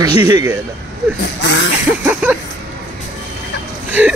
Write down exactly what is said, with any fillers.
ये गया ना